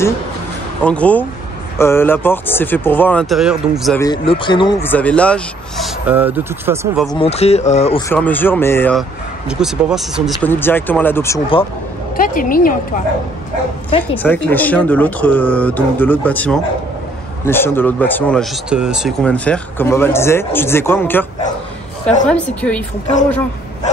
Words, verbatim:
En gros, euh, la porte, c'est fait pour voir à l'intérieur. Donc vous avez le prénom, vous avez l'âge. Euh, de toute façon, on va vous montrer euh, au fur et à mesure. Mais euh, du coup, c'est pour voir s'ils sont disponibles directement à l'adoption ou pas. Toi, t'es mignon, toi. toi c'est vrai que les chiens de l'autre euh, donc de l'autre bâtiment, les chiens de l'autre bâtiment, là, juste euh, celui qu'on vient de faire, comme Baba le disait. Tu disais quoi, mon cœur? Le problème, c'est qu'ils font peur aux gens.